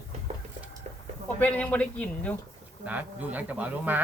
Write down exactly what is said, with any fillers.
โอเป็นยังไม่ได้กินอยู่นะอยู่ยังจะบอกรู้มา